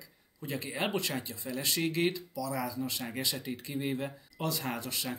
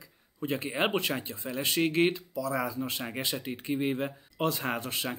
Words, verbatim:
hogy aki elbocsátja feleségét, paráznaság esetét kivéve, az házasság